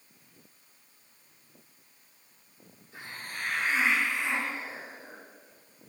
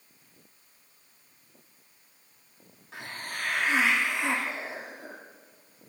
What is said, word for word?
(no speech)